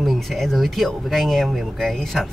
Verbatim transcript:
Mình sẽ giới thiệu với các anh em về một cái sản